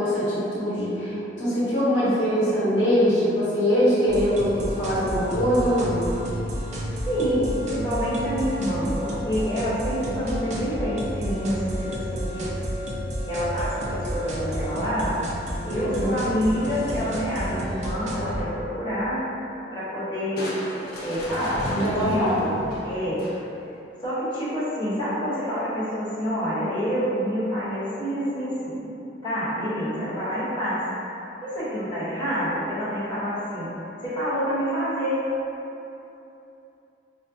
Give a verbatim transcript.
essa atitude, tu sentiu alguma diferença neles, tipo assim, eles querendo que tu falasse alguma coisa ou não? Sim, principalmente a minha irmã, porque ela sempre foi muito independente desde o início assim, de ela estar com essa pessoa ali naquela hora. Eu sou amiga e ela, né, a minha irmã, ela vai procurar para poder, eh, falar sobre Desabafar. aquilo. É. Só que, tipo assim, sabe quando você fala com a pessoa assim: "Olha, eu eu faria assim, assim, assim". Tá, beleza, ela vai lá e faz. E se aquilo dá errado, ela vem falar assim: "Você falou para me fazer".